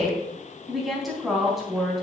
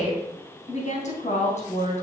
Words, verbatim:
He began to crawl toward